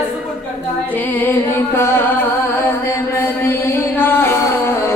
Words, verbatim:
जिनका